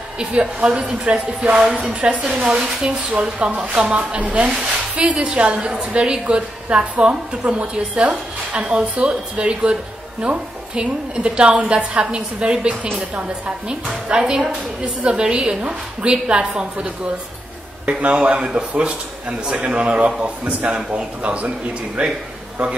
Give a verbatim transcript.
If you're always interested, if you're always interested in all these things, you always come come up and then face these challenges. It's a very good platform to promote yourself, and also it's very good, you know, thing in the town that's happening. It's a very big thing in the town that's happening. So I think this is a very, you know, great platform for the girls. Right now I'm with the first and the second runner-up of Miss Kalimpong two thousand eighteen, right?